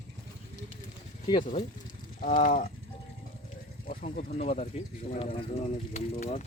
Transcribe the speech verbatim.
ঠিক আছে ভাই, অসংখ্য ধন্যবাদ আর কি, অনেক ধন্যবাদ।